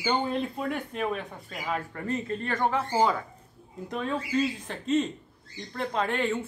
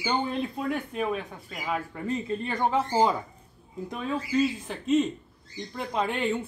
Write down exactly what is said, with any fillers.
Então ele forneceu essas ferragens para mim que ele ia jogar fora. Então eu fiz isso aqui e preparei um